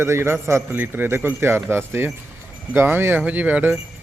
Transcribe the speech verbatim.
ਜਿਹੜਾ ਸੱਤ ਲੀਟਰ ਇਹਦੇ ਕੋਲ ਤਿਆਰ ਦੱਸਦੇ ਆ। ਗਾਂ ਵੀ ਇਹੋ ਜਿਹੀ ਵੈੜ